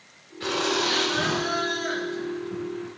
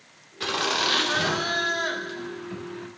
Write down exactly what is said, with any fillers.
(no speech)